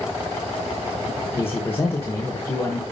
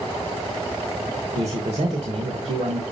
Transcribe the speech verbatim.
He is represented to me by P one